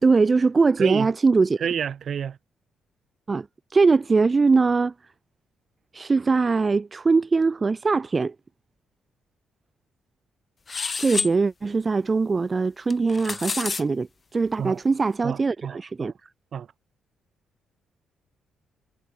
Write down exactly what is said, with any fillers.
对，就是过节呀、可以，庆祝节日可以啊，可以啊。啊。这个节日呢是在春天和夏天。这个节日是在中国的春天呀和夏天那个，就是大概啊春夏交啊接的这段时间。啊啊！